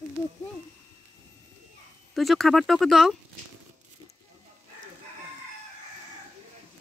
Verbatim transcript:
তো যে খাবারটা ওকে দাও।